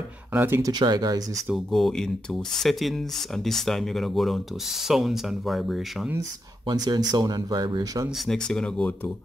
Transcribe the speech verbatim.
Another thing to try, guys, is to go into settings, and this time you're going to go down to sounds and vibrations. Once you're in sound and vibrations, next you're going to go to